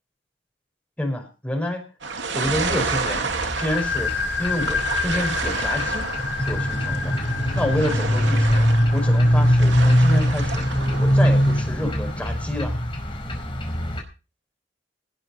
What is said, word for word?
天哪，原来我们的热天人竟然是因为我今天吃炸鸡所形成的。那我为了拯救地球，我只能发誓，从今天开始，我再也不吃任何炸鸡了。